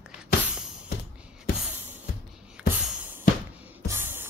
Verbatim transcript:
(no speech)